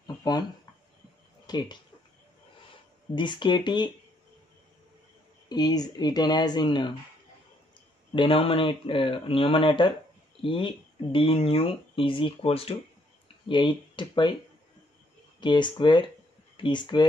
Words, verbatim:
upon kt. This kt is written as in uh, denominator uh, numerator E d nu is equals to eight pi k square p square